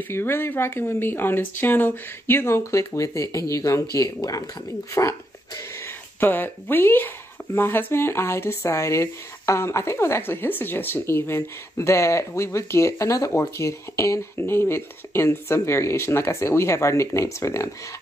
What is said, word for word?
If you're really rocking with me on this channel, you're going to click with it and you're going to get where I'm coming from. But we, my husband and I decided, um, I think it was actually his suggestion even, that we would get another orchid and name it in some variation. Like I said, we have our nicknames for them.